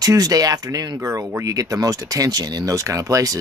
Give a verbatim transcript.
Tuesday afternoon girl where you get the most attention in those kind of places.